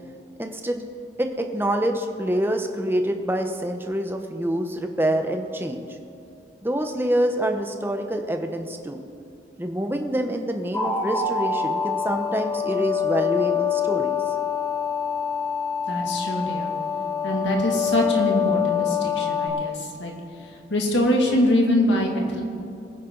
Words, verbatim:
Instead, it acknowledged layers created by centuries of use, repair, and change. Those layers are historical evidence too. Removing them in the name of restoration can sometimes erase valuable stories. That's true, dear. And that is such an important distinction, I guess. Like restoration driven by